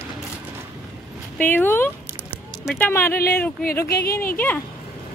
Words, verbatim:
पीहू बेटा मारे ले रुक रुकेगी नहीं क्या?